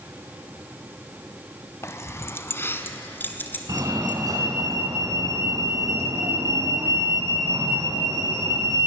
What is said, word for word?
(no speech)